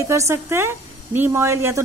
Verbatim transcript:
कर सकते हैं नीम ऑयल या तो